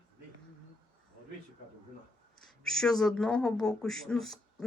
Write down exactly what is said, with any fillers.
Що з одного боку, ну,